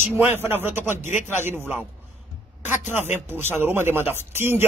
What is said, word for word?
Si moi, il faut avoir un direct, là, je nous voulons. quatre-vingts pour cent de Roma demande à